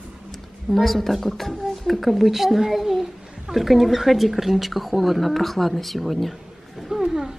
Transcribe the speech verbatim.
У нас вот так вот, как обычно. Только не выходи, Каролиночка, холодно, прохладно сегодня.